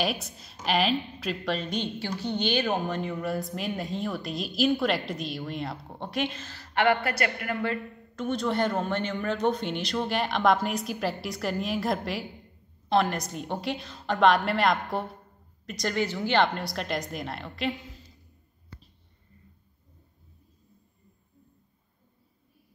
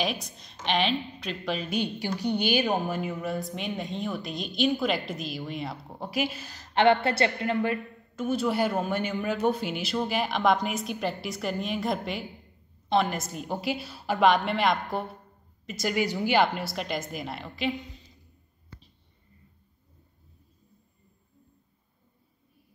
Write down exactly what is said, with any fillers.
X and triple D, क्योंकि ये Roman numerals में नहीं होते, ये इनकरेक्ट दिए हुए हैं आपको। ओके, अब आपका चैप्टर नंबर टू जो है रोमन न्यूमरल वो फिनिश हो गया है। अब आपने इसकी प्रैक्टिस करनी है घर पे ऑनेस्टली। ओके, और बाद में मैं आपको पिक्चर भेजूंगी, आपने उसका टेस्ट देना है। ओके।